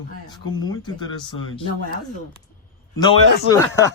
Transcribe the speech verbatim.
É, ficou muito interessante. Não é azul. Não é azul.